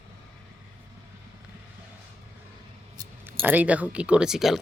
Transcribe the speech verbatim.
আর এই দেখো কি করেছি কাল